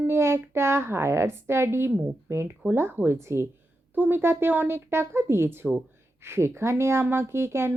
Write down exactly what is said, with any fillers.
একটা higher study movement খোলা হয়েছে, তুমি তাতে অনেক টাকা দিয়েছো, সেখানে আমাকে কেন